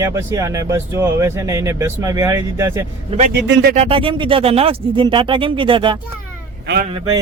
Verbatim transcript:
ત્યાં પછી અને બસ જો હવે છે ને એને બસમાં બેહાડી દીધા છે. ભાઈ દીદીને ટાટા કેમ કીધા હતા? નક્ષ દીદીને ટાટા કેમ કીધા હતા? હા ભાઈ